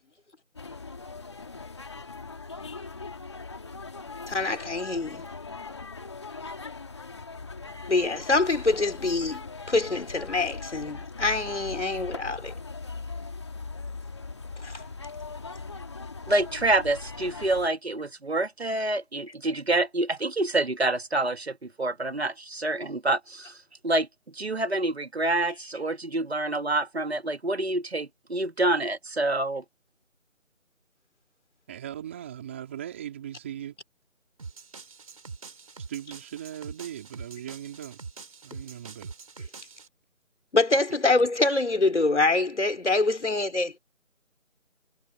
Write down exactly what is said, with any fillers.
Tony, I can't hear you. But yeah, some people just be pushing it to the max, and I ain't, I ain't with all it. Like Travis, do you feel like it was worth it? You, did you get, you, I think you said you got a scholarship before, but I'm not certain. But like, do you have any regrets, or did you learn a lot from it? Like, what do you take? You've done it, so. Hell no, not for that H B C U. Stupidest shit I ever did, but I was young and dumb. I ain't know no better. But that's what they was telling you to do, right? They, they was saying that